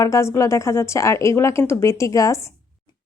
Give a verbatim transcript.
গাছগুলো দেখা যাচ্ছে, আর এগুলা কিন্তু বেতি গাছ।